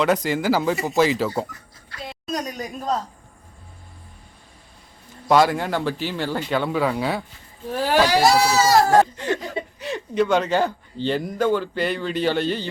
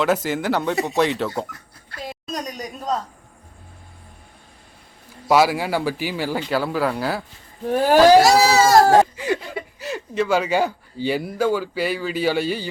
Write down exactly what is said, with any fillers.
ஓட சேர்ந்து நம்ம இப்போ போயிட்டு இருக்கோம். பாருங்க நம்ம டீம் எல்லாம் கிளம்புறாங்க. இங்க பாருங்க, எந்த ஒரு பேய் வீடியோலையும்